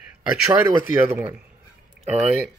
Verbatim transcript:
I tried it with the other one, all right?